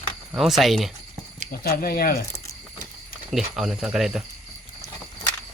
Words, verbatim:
เอาใส่เนี่ยรสชาติได้ง่ายเลยเดี๋ยวเอาหนึ่งสังกะเด็ดตัว